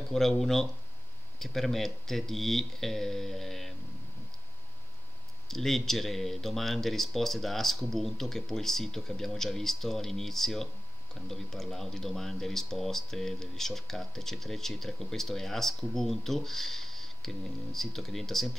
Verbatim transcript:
ancora uno che permette di eh, leggere domande e risposte da Ask Ubuntu, che è poi il sito che abbiamo già visto all'inizio quando vi parlavo di domande e risposte, degli shortcut eccetera eccetera. Ecco, questo è Ask Ubuntu, che è un sito che diventa sempre